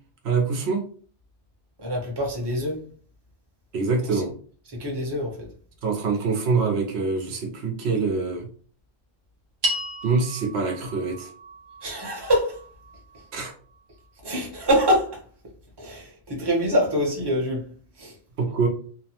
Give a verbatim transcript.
Un accouchement? Bah, la plupart, c'est des œufs. C'est Exactement. c'est que des œufs, en fait. T'es en train de confondre avec euh, je sais plus quel. euh, Même si c'est pas la crevette. T'es très bizarre, toi aussi, euh, Jules. Pourquoi?